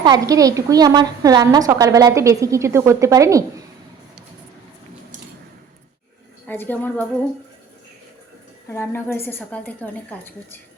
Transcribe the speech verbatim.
আজকের এইটুকুই আমার রান্না। সকালবেলাতে বেশি কিছু তো করতে পারিনি। আজকে আমার বাবু রান্না করেছে, সকাল থেকে অনেক কাজ করছে।